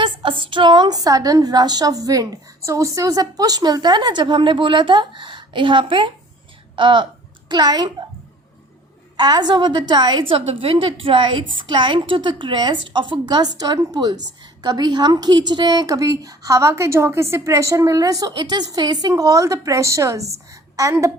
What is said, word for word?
a strong sudden rush of wind. So उससे उसे push मिलता है ना, जब हमने बोला था यहाँ पे uh, climb as over the tides of the wind it rides, climb to the crest of a gust and pulls. कभी हम खींच रहे हैं, कभी हवा के झोंके से प्रेशर मिल रहा है. So it is facing all the pressures and the